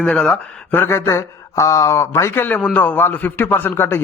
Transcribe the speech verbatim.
కదా ఎవరికైతే వైకల్యం ఉందో వాళ్ళు ఫిఫ్టీ పర్సెంట్ కంటే